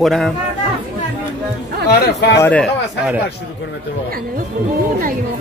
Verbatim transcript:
خورم. آره فردا آره. آره. شروع کنم اتفاقا.